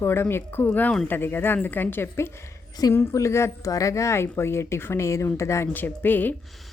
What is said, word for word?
పోవడం ఎక్కువగా ఉంటుంది కదా, అందుకని చెప్పి సింపుల్గా త్వరగా అయిపోయే టిఫిన్ ఏది ఉంటుందా అని చెప్పి